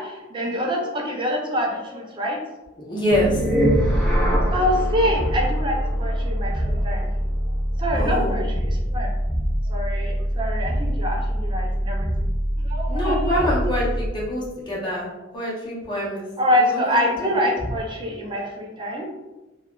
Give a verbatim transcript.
Then the other two, okay, the other two are the truth, right? Yes. So I'll say I do write poetry in my free time. Sorry, not Oh. poetry, it's poem. Sorry, sorry, I think you're actually right in everything. No, poem and poetry they goes together. Poetry, poem is Alright, they so always I go do together. write poetry in my free time.